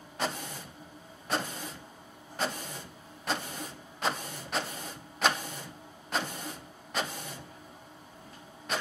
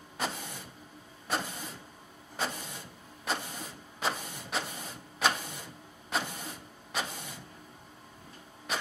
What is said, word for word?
(no speech)